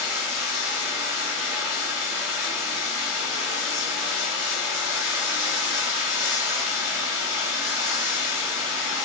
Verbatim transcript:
(no speech)